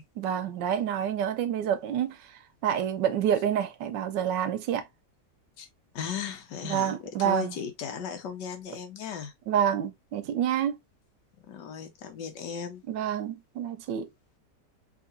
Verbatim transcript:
Vâng, đấy, nói nhớ đến bây giờ cũng lại bận việc đây này, lại vào giờ làm đấy chị ạ. À, vậy hả? Vâng, Vậy thôi vâng, chị trả lại không gian cho em nhá. vâng, thế chị nha. Rồi, tạm biệt em. Vâng, bye bye chị.